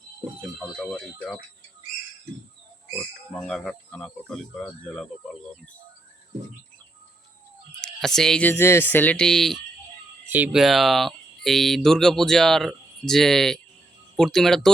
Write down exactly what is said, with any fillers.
পশ্চিম হালদাবাড়ি গ্রাম, post মাঙ্গারহাট, থানা কোটালীপাড়া, জেলা গোপালগঞ্জ। আচ্ছা, এই যে যে ছেলেটি এই এই দুর্গাপূজার যে প্রতিমাটা